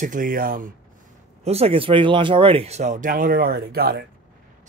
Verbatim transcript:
Basically, um, looks like it's ready to launch already. So download it already. Got it.